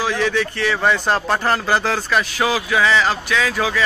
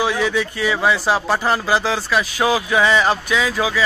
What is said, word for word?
तो ये देखिए भाई साहब, पठान ब्रदर्स का शौक जो है अब चेंज हो गया।